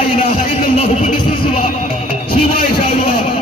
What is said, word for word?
ilaha illallah kudi sun zuba shi ma ya sha ruwa